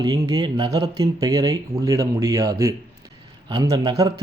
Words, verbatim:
இங்கே நகரத்தின் பெயரை உள்ளிட முடியாது. அந்த நகரத்தில்